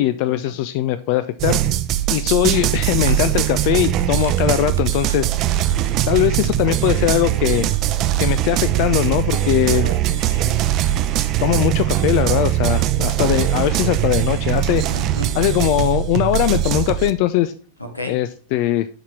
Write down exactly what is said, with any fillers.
y tal vez eso sí me puede afectar. Y soy, me encanta el café y tomo a cada rato, entonces tal vez eso también puede ser algo que, que me esté afectando, ¿no? Porque tomo mucho café, la verdad, o sea, hasta de, a veces hasta de noche. Hace, hace como una hora me tomé un café, entonces, okay. este,